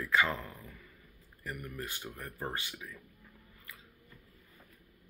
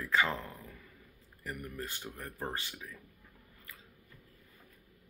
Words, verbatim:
calm in the midst of adversity.